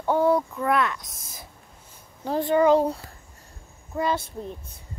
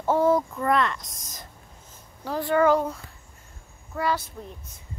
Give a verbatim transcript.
all grass. Those are all grass weeds.